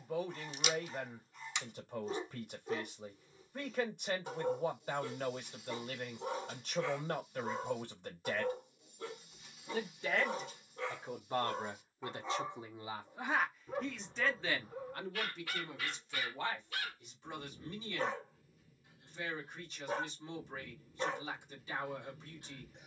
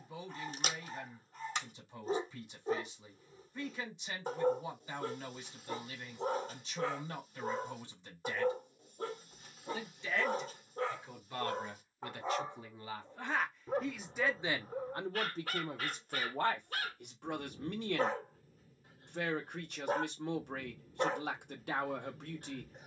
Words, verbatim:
Boding raven, interposed Peter fiercely, be content with what thou knowest of the living, and trouble not the repose of the dead. The dead? Echoed Barbara, with a chuckling laugh. Ha! He is dead, then, and what became of his fair wife, his brother's minion? Fair a creature as Miss Mowbray should lack the dower her beauty,